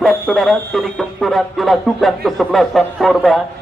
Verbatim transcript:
Saudara, ini gempuran dilakukan kesebelasan korban.